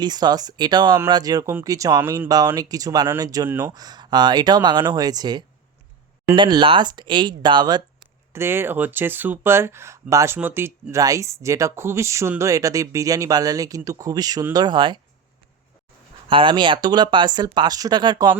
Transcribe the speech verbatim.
Sauce, এটাও আমরা যেরকম কি চাউমিন বা অনেক কিছু বানানোর জন্য এটাও মাঙানো হয়েছে। অ্যান্ড দেন লাস্ট এই দাওয়াতে হচ্ছে সুপার বাসমতি রাইস, যেটা খুবই সুন্দর, এটা দিয়ে বিরিয়ানি বানালে কিন্তু খুবই সুন্দর হয়। আর আমি এতগুলো পার্সেল পাঁচশো টাকার কম